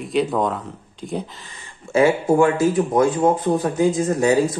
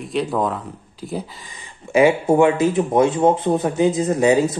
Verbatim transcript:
के दौरान, ठीक है। एक पुबर्टी जो बॉयज वॉक्स हो सकते हैं, जैसे लैरिंग्स